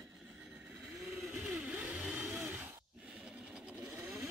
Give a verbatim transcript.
(no speech)